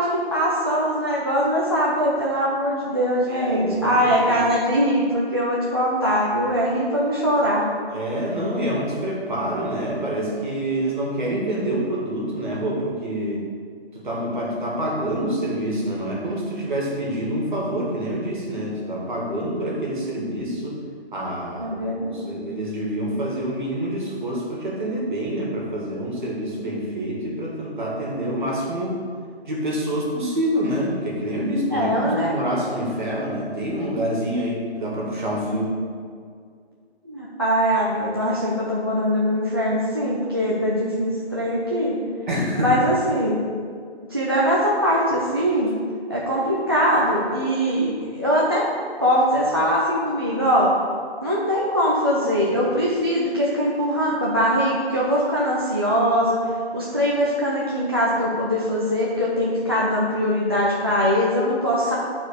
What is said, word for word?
que passou uns negócios, mas sabe, pelo amor de Deus, gente. Ah, é casa de rir, porque eu vou te contar, viu? É rir pra não chorar. É verdade. Ela, né? Ai, amiga, eu tô achando que eu tô morando no inferno, sim, porque ainda disse esse trem aqui. Mas assim, tirando essa parte assim, é complicado. E eu até me importo se vocês falassem comigo, ó, não tem como fazer. Eu prefiro do que ficar empurrando com a barriga, porque eu vou ficando ansiosa, os trem vai ficando aqui em casa para eu poder fazer, porque eu tenho que ficar dando prioridade para eles, eu não posso